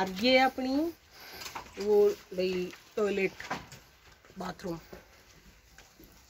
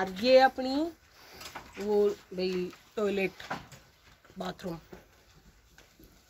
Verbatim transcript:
अगे अपनी वो टॉयलेट बाथरूम